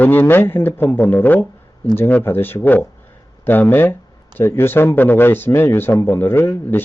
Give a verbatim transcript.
본인의 핸드폰 번호로 인증을 받으시고 그 다음에 유선 번호가 있으면 유선 번호를